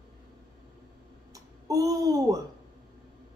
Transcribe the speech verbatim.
Ooh.